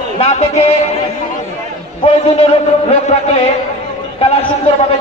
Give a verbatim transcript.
না থেকে প্রয়োজনীয় লোক রাখলে খেলা সুন্দরভাবে